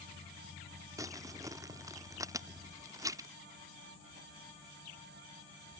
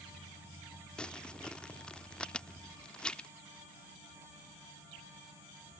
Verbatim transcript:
(no speech)